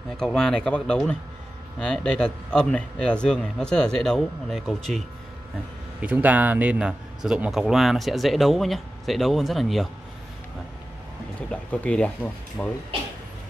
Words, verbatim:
Đấy, cọc loa này các bác đấu này. Đấy, đây là âm này, đây là dương này, nó rất là dễ đấu. Đây là cầu trì. Đấy, thì chúng ta nên là sử dụng một cọc loa nó sẽ dễ đấu nhá, dễ đấu hơn rất là nhiều. Đấy, hình thức đẩy cực kỳ đẹp luôn, mới.